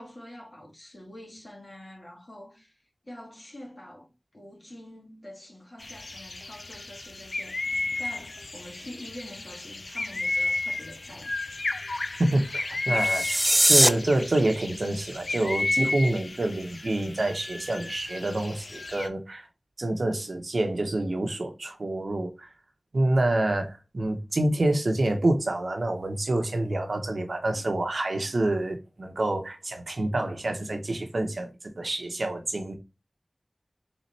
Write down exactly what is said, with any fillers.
说要保持卫生啊，然后要确保无菌的情况下才能操作这些这些。但我们去医院的时候，其实他们也没有特别的在意。那这这这也挺真实的，就几乎每个领域在学校里学的东西跟真正实践就是有所出入。那嗯，今天时间也不早了，那我们就先聊到这里吧。但是我还是能够想听到你下次再继续分享你这个学校的经历。